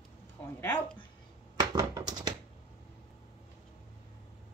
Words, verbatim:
Pulling it out.